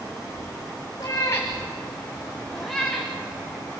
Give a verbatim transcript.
(no speech)